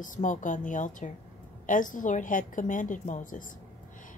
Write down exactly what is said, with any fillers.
the smoke on the altar, as the Lord had commanded Moses.